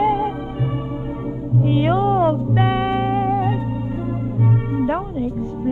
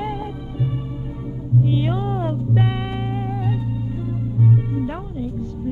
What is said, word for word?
Your bed don't explain.